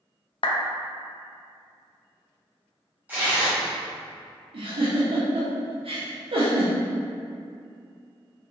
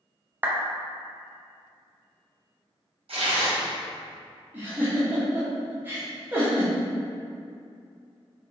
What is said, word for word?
(no speech)